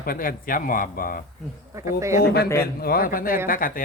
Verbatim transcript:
เพิ่นเอิ้นเสียหมอบบ่ปูปูเพิ่นเป็นโอ้เพิ่นเอิ้นตะกะแตน